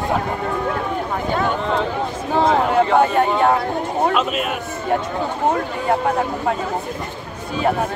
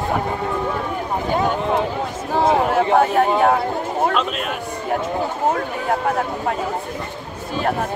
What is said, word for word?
Non, il y a, pas, il y a, il y a un contrôle, il y a du contrôle, mais il n'y a pas d'accompagnement. Si, il y en a